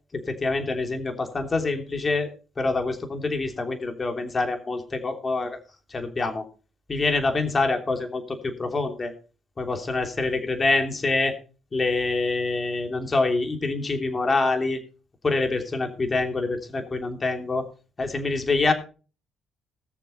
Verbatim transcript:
che effettivamente è un esempio abbastanza semplice, però da questo punto di vista quindi dobbiamo pensare a molte cose, cioè dobbiamo, mi viene da pensare a cose molto più profonde, come possono essere le credenze, le, non so, i, i principi morali, oppure le persone a cui tengo, le persone a cui non tengo. Eh, se mi risveglia